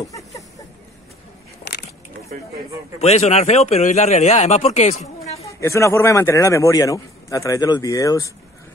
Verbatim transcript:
Puede sonar feo, pero es la realidad. Además porque es, es una forma de mantener la memoria, ¿no? A través de los videos.